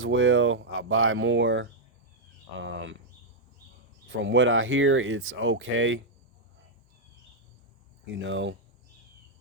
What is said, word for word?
as well. I buy more. Um, from what I hear, it's okay. You know,